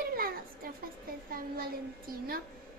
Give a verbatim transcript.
Per la nostra festa di San Valentino